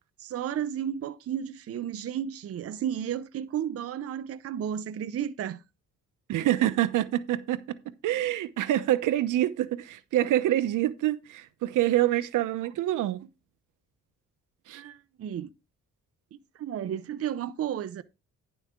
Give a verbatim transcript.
Duas horas e um pouquinho de filme. Gente, assim, eu fiquei com dó na hora que acabou, você acredita? Eu acredito, pior que eu acredito, porque realmente estava muito bom. E, e série, você tem alguma coisa?